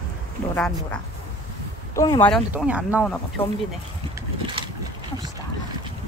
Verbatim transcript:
노란 노란. 똥이 마려운데 똥이 안 나오나봐. 변비네. 합시다.